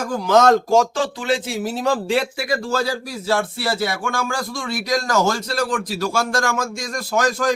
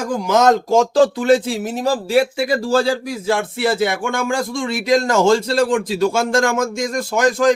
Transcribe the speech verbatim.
দেখো মাল কত তুলেছি, মিনিমাম দেড় থেকে দু হাজার পিস জার্সি আছে। এখন আমরা শুধু রিটেল না হোলসেলও করছি, দোকানদার আমাদের এসে শয়ে শয়ে